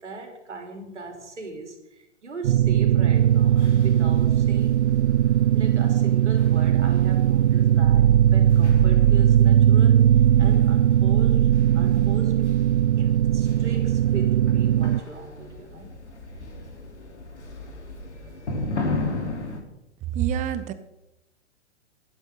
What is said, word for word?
That kind that says you're safe right now without saying like a single word. I have noticed that when comfort feels natural and unforced, unforced, it sticks with me much longer, you know. Yeah,